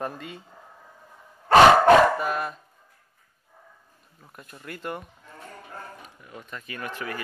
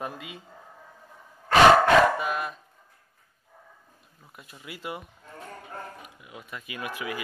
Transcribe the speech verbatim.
Randy. Los cachorritos. Está aquí nuestro vigilante.